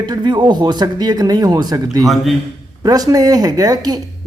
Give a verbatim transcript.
ਵੀ ਉਹ ਹੋ ਸਕਦੀ ਹੈ ਕਿ ਨਹੀਂ ਹੋ ਸਕਦੀ। ਹਾਂਜੀ, ਪ੍ਰਸ਼ਨ ਇਹ ਹੈਗਾ ਕਿ